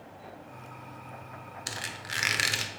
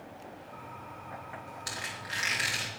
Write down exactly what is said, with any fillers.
(no speech)